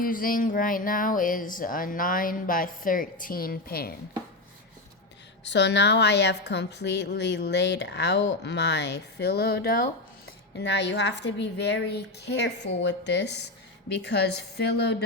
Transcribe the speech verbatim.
using right now is a nine by thirteen pan. So now I have completely laid out my phyllo dough. And now you have to be very careful with this because phyllo dough